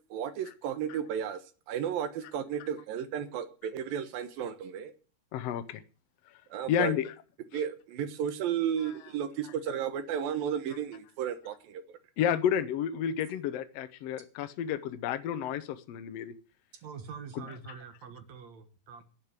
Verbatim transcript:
What is cognitive bias? I know what is cognitive health and behavioral science లో ఉంటుంది. Okay yeah అండి, మీరు social లో తీసుకొచ్చారు కాబట్టి I want know the meaning before I am talking about it. Yeah good అండి, we will get into that. Actually cosmic గారు కొద్ది బ్యాక్గ్రౌండ్ నాయిస్ వస్తుందండి మీది. ఓ sorry sorry sorry I forgot to turn.